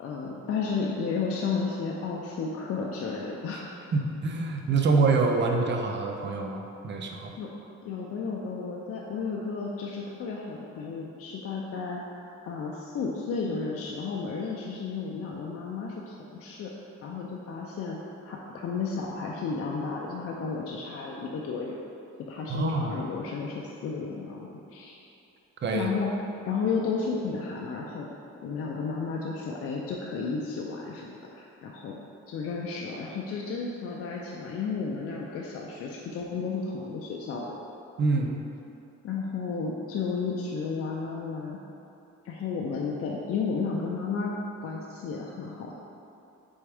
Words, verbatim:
呃，但是也有上一些奥数课之类的。你在中国有玩的比较好的朋友吗？那个时候？有有的有的，我们在我有一个就是特别好的朋友，我们是大概呃四五岁就认识，然后我们认识是因为我们两个妈妈是同事，然后就发现他他们的小孩是一样大的，就他跟我只差一个多月，就他生成二月，我生的是四月那样子。可以。然后然后又都是女孩嘛，然后我们两个妈妈就说，哎，就可以一起玩什么的，然后就认识了，然后就真的从小在一起玩，因为我们两个小学、初中都是同一个学校的，嗯。然后就一直玩玩玩，然后我们的，因为我们两个妈妈关系也很好，